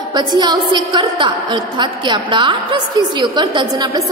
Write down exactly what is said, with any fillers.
પછી આવશે કર્તા, અર્થાત કે આપણા ટ્રસ્ટીશ્રીઓ, કર્તા જેને આપણે